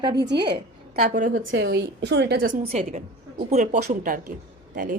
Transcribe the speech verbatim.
টা ভিজিয়ে তারপরে হচ্ছে ওই শরীরটা জাস্ট মুছিয়ে দিবেন, উপরের পশমটা আর কি, তাহলে